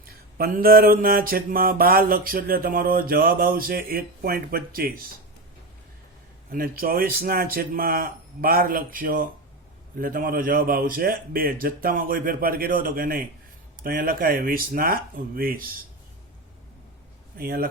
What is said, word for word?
પંદરના છેદમાં બાર લખશો એટલે તમારો જવાબ આવશે એક પોઈન્ટ પચીસ અને ચોવીસના છેદમાં બાર લખશો એટલે તમારો જવાબ આવશે બે. જથ્થામાં કોઈ ફેરફાર કર્યો હતો કે નહીં? તો અહીંયા લખાય વીસના વીસ. અહીંયા